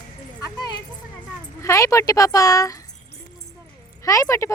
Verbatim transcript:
Hi పొట్టి పాప, hi పొట్టి పాప.